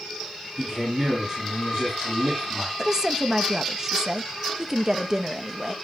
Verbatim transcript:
He came nearer to me as if to lick my... Let us send for my brother, she said. He can get a dinner anyway.